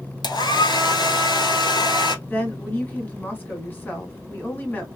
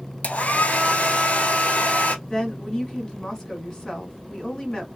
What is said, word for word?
Then, when you came to Moscow yourself, we only met